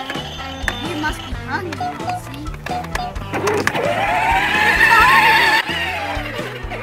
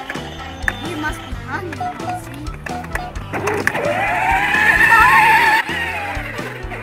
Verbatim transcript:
You must be hungry, Elsie.